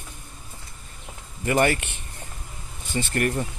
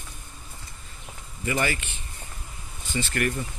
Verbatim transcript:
dê like, se inscreva.